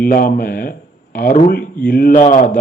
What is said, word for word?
இல்லாம அருள் இல்லாத